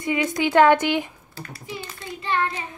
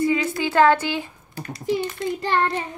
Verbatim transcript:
Seriously, Daddy? Seriously, Daddy?